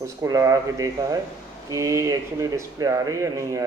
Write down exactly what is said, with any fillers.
उसको लगा के देखा है कि एक्चुअली डिस्प्ले आ रही है नहीं आ